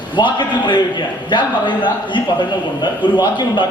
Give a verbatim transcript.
വാക്യത്തിൽ പ്രയോഗിക്കുക. ഞാൻ പറയുന്ന ഈ പദങ്ങൾ കൊണ്ട് ഒരു വാക്യം ഉണ്ടാക്കുക.